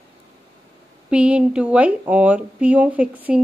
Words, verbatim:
P into y or P of x into